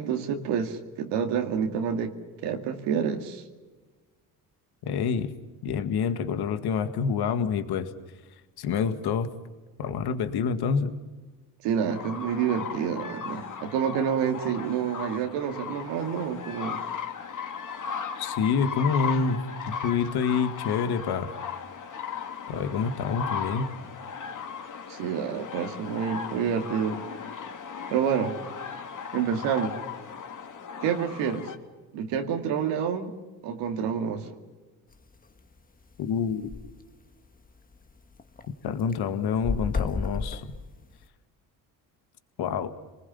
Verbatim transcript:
Entonces, pues, ¿qué tal otra pregunta más de qué prefieres? Hey, bien, bien, recuerdo la última vez que jugamos y pues sí me gustó. Vamos a repetirlo entonces. Sí, nada, que es muy divertido, la verdad. Es como que nos, ense- nos ayuda a conocernos más, ¿no? Como, Sí, es como un, un jueguito ahí chévere para ver cómo estamos también. sí, la verdad, parece muy, muy divertido. Pero bueno, empezamos. ¿Qué prefieres? ¿Luchar contra un león o contra un oso? Uh, Luchar contra un león o contra un oso. Wow.